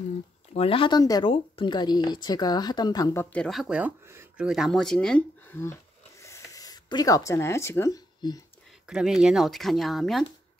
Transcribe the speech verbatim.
음, 원래 하던 대로 분갈이 제가 하던 방법대로 하고요. 그리고 나머지는 음, 뿌리가 없잖아요 지금. 음, 그러면 얘는 어떻게 하냐 하면